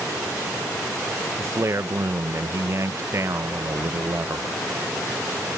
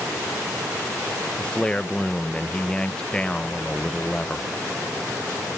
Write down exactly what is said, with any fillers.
The flare bloomed, and he yanked down on the little lever.